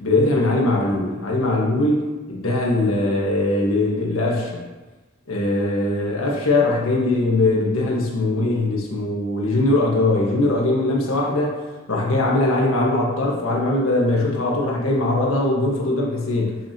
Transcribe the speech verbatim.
بدايتها من علي معلول. علي معلول اداها لقفشه، قفشه راح جاي مديها اللي اسمه ايه اللي اسمه لجونيور اجاي. جونيور اجاي من لمسه واحده راح جاي عاملها لعلي معلول على الطرف، وعلي معلول بدل ما يشوطها على طول راح جاي معرضها والجول فضل قدام حسين.